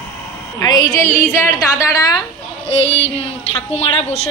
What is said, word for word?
আর এই যে লিজার দাদারা এই ঠাকুমারা বসে